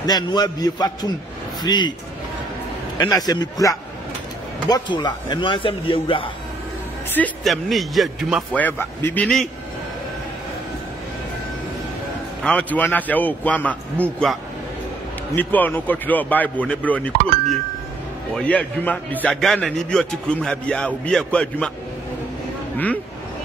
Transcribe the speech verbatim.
na no abie fatum free and I say me kura bottle la and one sem de awura system ni ye adwuma forever bibini how to wanna say oh kwama book a nipa no kotwere Bible ne bre oni krom nie o ye adwuma bisa Ghana ni bi otikrom ha bia obi akwa adwuma hmm